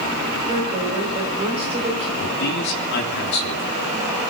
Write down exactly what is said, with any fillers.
These I pass over.